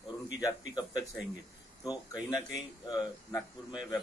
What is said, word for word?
और उनकी जाति कब तक सहेंगे। तो कहीं ना कहीं नागपुर में